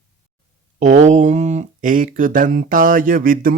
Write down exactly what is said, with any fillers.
ॐ एकदन्ताय विद्महे